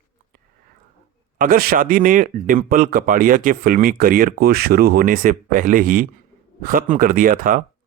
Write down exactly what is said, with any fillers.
अगर शादी ने डिंपल कपाड़िया के फिल्मी करियर को शुरू होने से पहले ही खत्म कर दिया था